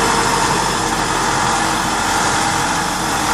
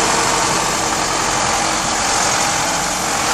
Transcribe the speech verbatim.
(no speech)